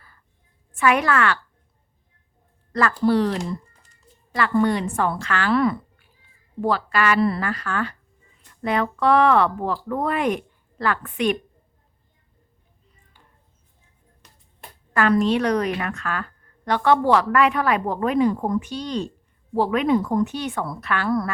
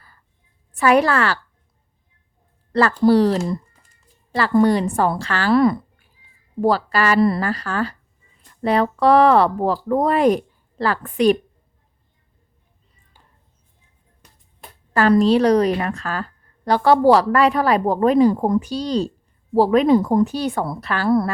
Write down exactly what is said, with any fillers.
ใช้หลักหลักหมื่นหลักหมื่นสองครั้งบวกกันนะคะแล้วก็บวกด้วยหลักสิบตามนี้เลยนะคะแล้วก็บวกได้เท่าไหร่บวกด้วยหนึ่งคงที่บวกด้วยหนึ่งคงที่สองครั้งนะ